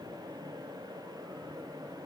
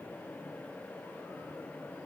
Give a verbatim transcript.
(no speech)